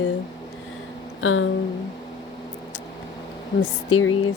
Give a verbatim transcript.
um mysterious